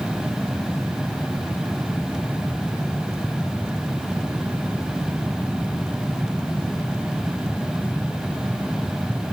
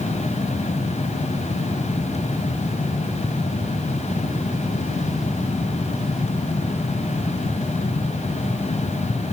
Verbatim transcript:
(no speech)